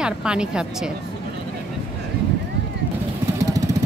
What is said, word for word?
আর পানি খাচ্ছে।